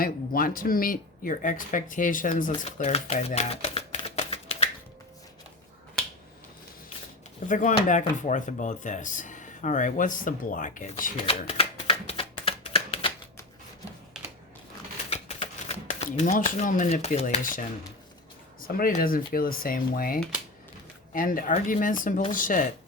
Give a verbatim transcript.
I want to meet your expectations. Let's clarify that. But they're going back and forth about this. All right, what's the blockage here? Emotional manipulation. Somebody doesn't feel the same way. And arguments and bullshit.